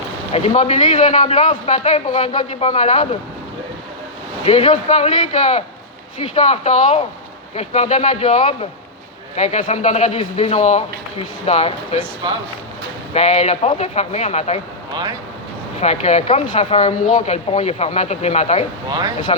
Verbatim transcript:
Elle immobilise une ambulance ce matin pour un gars qui n'est pas malade. J'ai juste parlé que si j'étais en retard, que je perdais ma job, ben que ça me donnerait des idées noires, suicidaires. Qu'est-ce qui se passe? Ben, le pont est fermé un matin. Ouais. Fait que comme ça fait un mois que le pont est fermé tous les matins, ouais. Ça